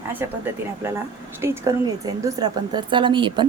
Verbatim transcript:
अशा पद्धतीने आपल्याला स्टिच करून घ्यायचं आहे. दुसरा पण तर चला मी हे पण